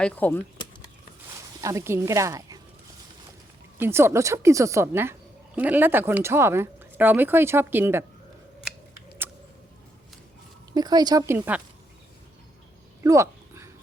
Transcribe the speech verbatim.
หอยขมเอาไปกินก็ได้กินสดเราชอบกินสดๆนะแล้วแต่คนชอบนะเราไม่ค่อยชอบกินแบบไม่ค่อยชอบกินผักลวก